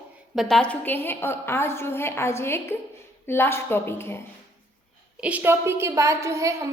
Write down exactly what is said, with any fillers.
बता चुके हैं और आज जो है आज एक लास्ट टॉपिक है। इस टॉपिक के बाद जो है हम